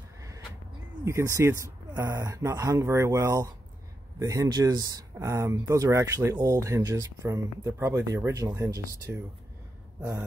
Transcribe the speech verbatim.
You can see it's uh, not hung very well. The hinges, um, those are actually old hinges from, they're probably the original hinges to uh,